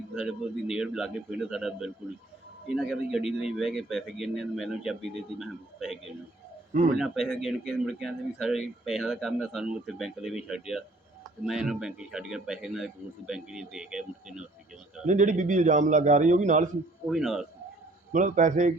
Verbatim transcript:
ਸਾਡੇ ਕੋਲ ਦੀ ਨੇੜ ਲਾਗੇ ਪਿੰਡ ਸਾਡਾ ਬਿਲਕੁਲ। ਇਹਨਾਂ ਕਿਹਾ ਵੀ ਗੱਡੀ ਦੇ ਵਿੱਚ ਬਹਿ ਕੇ ਪੈਸੇ ਗਿਣਨੇ, ਮੈਨੂੰ ਚਾਬੀ ਦੇ ਦਿੱਤੀ, ਮੈਂ ਪੈਸੇ ਗਿਣ ਉਹਨਾਂ ਪੈਸੇ ਗਿਣ ਕੇ ਮੁੜ ਕੇ ਆਉਂਦੇ ਵੀ ਸਾਰੇ ਪੈਸਿਆਂ ਦਾ ਕੰਮ ਹੈ, ਸਾਨੂੰ ਉੱਥੇ ਬੈਂਕ ਦੇ ਵਿੱਚ ਛੱਡਿਆ ਤੇ ਮੈਂ ਇਹਨੂੰ ਬੈਂਕ 'ਚ ਛੱਡ ਗਿਆ, ਪੈਸੇ ਨਾਲ ਉਸ ਬੈਂਕ 'ਚ ਦੇ ਕੇ ਮੁੜ ਕੇ ਨਾ ਉੱਥੇ ਜਮ੍ਹਾਂ ਕਰ। ਨਹੀਂ ਜਿਹੜੀ ਬੀਬੀ ਇਲਜ਼ਾਮ ਲਗਾ ਰਹੀ ਉਹ ਵੀ ਨਾਲ ਸੀ? ਉਹ ਵੀ ਨਾਲ ਸੀ। ਮਤਲਬ ਪੈਸੇ